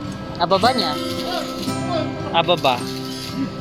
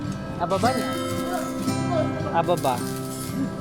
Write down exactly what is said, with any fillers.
Ababa niya? Ababa.